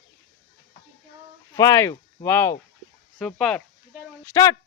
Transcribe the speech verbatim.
five. Wow, super. Start.